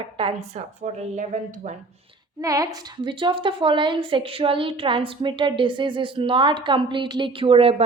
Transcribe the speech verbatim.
correct answer for eleventh one. Next, which of the following sexually transmitted disease is not completely curable?